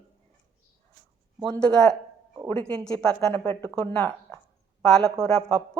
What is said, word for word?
ముందుగా ఉడికించి పక్కన పెట్టుకున్న పాలకూర పప్పు